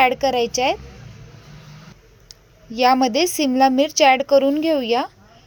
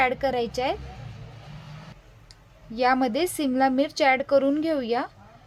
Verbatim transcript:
Add करायचे आहेत. यामध्ये शिमला मिरची ॲड करून घेऊया.